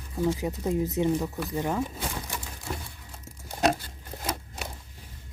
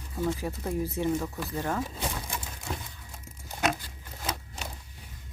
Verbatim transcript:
Bunun fiyatı da yüz yirmi dokuz lira.